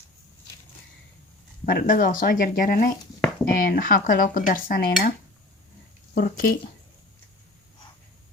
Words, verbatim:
baradhada oo soo jarjaranay een waxa kale oo ku darsaneynaa burki